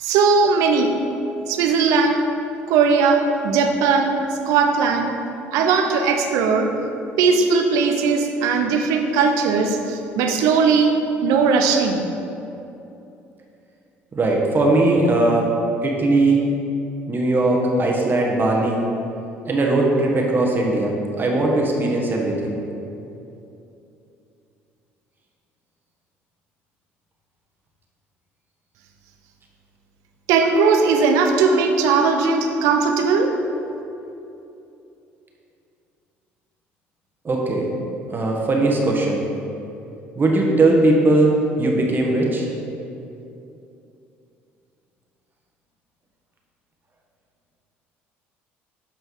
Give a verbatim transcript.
So many: Switzerland, Korea, Japan, Scotland. I want to explore peaceful places and different cultures, but slowly, no rushing. Right. For me, uh, Italy, New York, Iceland, Bali, and a road trip across India. I want to experience everything. ten crores is enough to make travel dreams comfortable? Okay. Uh, funniest question. Would you tell people you became rich?